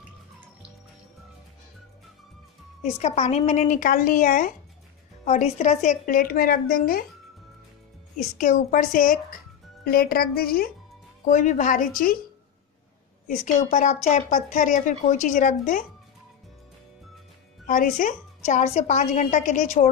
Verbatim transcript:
इसका पानी मैंने निकाल लिया है और इस तरह से एक प्लेट में रख देंगे। इसके ऊपर से एक प्लेट रख दीजिए, कोई भी भारी चीज़ इसके ऊपर, आप चाहे पत्थर या फिर कोई चीज़ रख दें और इसे चार से पाँच घंटा के लिए छोड़